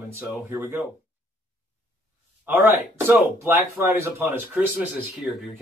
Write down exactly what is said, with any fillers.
And so here we go. All right, so Black Friday's upon us. Christmas is here, dude.